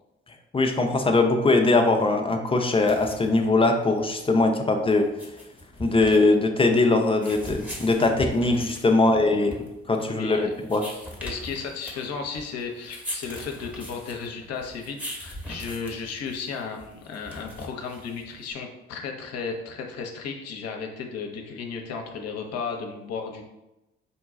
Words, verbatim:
Oui, je comprends, ça doit beaucoup aider à avoir un, un coach euh, à ce niveau-là pour justement être capable de, de, de t'aider lors de, de, de ta technique justement et quand tu veux le Et, ouais. et ce qui est satisfaisant aussi, c'est, c'est le fait de, de voir des résultats assez vite. Je, je suis aussi un, un- un programme de nutrition très très très très strict. J'ai arrêté de, de grignoter entre les repas, de boire du